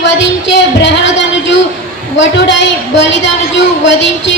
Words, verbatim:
వధించే బ్రహ్మదనుజు వటుడై బలిదనుజు వధించి